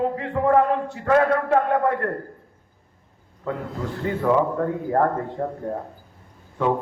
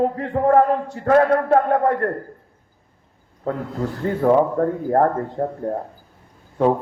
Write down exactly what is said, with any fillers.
चौकीसमोर आणून चिथोळ्या करून टाकल्या पाहिजे. पण दुसरी जबाबदारी या देशातल्या